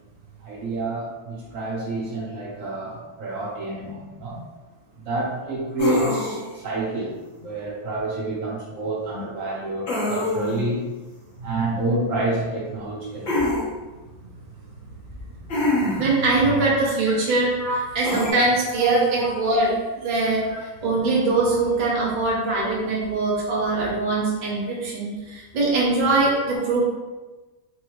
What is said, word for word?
idea which privacy isn't like a priority anymore. No, that it creates cycle where privacy becomes both undervalued culturally and overpriced technologically. When I look at the future, I sometimes fear a world where only those who can afford private networks or advanced encryption will enjoy the true